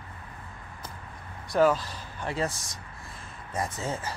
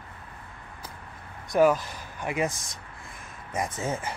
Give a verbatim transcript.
So I guess that's it.